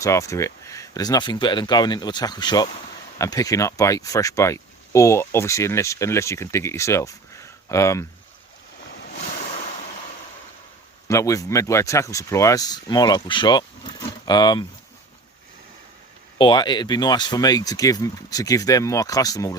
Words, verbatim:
after it. But there's nothing better than going into a tackle shop and picking up bait, fresh bait, or obviously unless unless you can dig it yourself. Um, like with Medway Tackle Supplies, my local shop. Um, Alright, it'd be nice for me to give to give them my custom all the